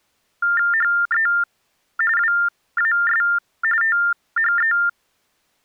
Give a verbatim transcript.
(no speech)